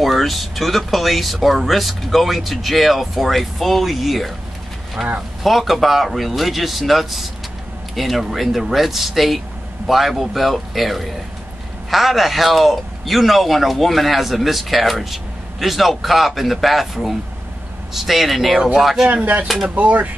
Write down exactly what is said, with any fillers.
to the police or risk going to jail for a full year. Wow. Talk about religious nuts in a, in the red state Bible Belt area. How the hell, you know, when a woman has a miscarriage, there's no cop in the bathroom standing there well, watching. Then that's an abortion.